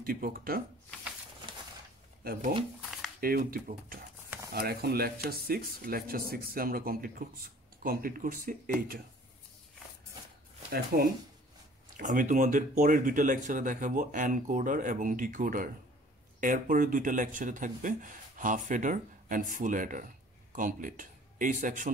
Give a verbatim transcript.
উদ্দীপকটা এবং এই উদ্দীপকটা। আর এখন লেকচার সিক্স লেকচার সিক্সে আমরা কমপ্লিট কমপ্লিট করছি এইটা। এখন আমি তোমাদের পরের দুইটা লেকচারে দেখাবো এনকোডার এবং ডিকোডার। এরপরের দুইটা লেকচারে থাকবে half header and full header complete. এই সেকশন